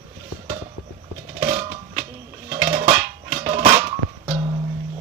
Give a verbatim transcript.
(no speech)